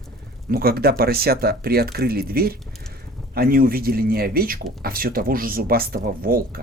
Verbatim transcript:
Но когда поросята приоткрыли дверь, они увидели не овечку, а все того же зубастого волка.